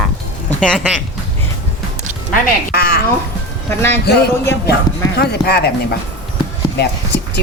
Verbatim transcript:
มาแม่เอาพนักเจ้าโรงเยี่ยมแบบมาเขาจะพาแบบไหนบ้างแบบจิบ